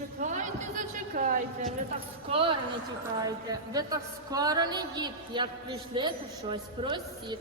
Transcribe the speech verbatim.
Чекайте, зачекайте, ви так скоро не тікайте. Ви так скоро не йдіть. Як прийшли, то щось просіть.